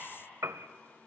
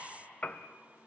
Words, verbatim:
(no speech)